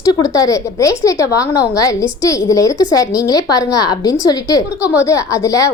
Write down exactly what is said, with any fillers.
கொடுத்தாரு. இந்த பிரேஸ்லெட்டை வாங்கினவங்க லிஸ்ட் இதுல இருக்கு சார், நீங்களே பாருங்க அப்படின்னு சொல்லிட்டு கொடுக்கும்போது அதுல